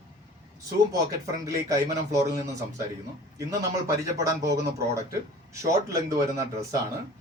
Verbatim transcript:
Zoom pocket friendly Kaimanam ഫ്ലോറിൽ നിന്നും സംസാരിക്കുന്നു. ഇന്ന് നമ്മൾ പരിചയപ്പെടാൻ പോകുന്ന പ്രോഡക്റ്റ് ഷോർട്ട് ലെങ്ത് വരുന്ന ഡ്രസ്സാണ്.